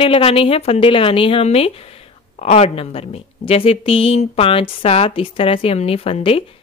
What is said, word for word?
लगाने हैं, फंदे लगाने हैं हमें ऑड नंबर में, जैसे तीन, पाँच, सात, इस तरह से हमने फंदे